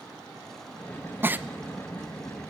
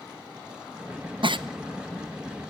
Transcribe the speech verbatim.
(no speech)